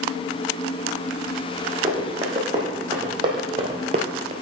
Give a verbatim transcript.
(no speech)